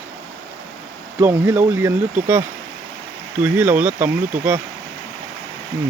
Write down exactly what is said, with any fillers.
tlong hi lo lian lu tuka tu hi lo la tam lu tuka